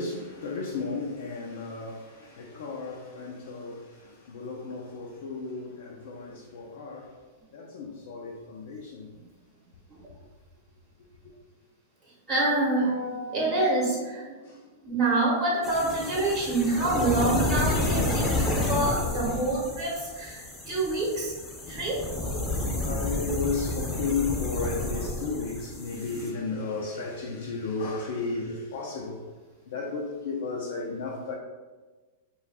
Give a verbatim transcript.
very small, and uh, a car rental, Bologna for food, and Florence for art. That's a solid foundation. Uh, it is. Now, what about the duration? How long are we thinking for the whole trip? Two weeks? Three? I was hoping for at least two weeks, maybe even uh, stretching to three if possible. That would give us enough time